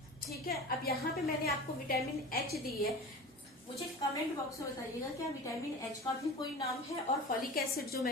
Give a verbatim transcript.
ठीक है। अब यहाँ पे मैंने आपको विटामिन एच दी है, मुझे कमेंट बॉक्स में बताइएगा क्या विटामिन एच का भी कोई नाम है और फॉलिक एसिड जो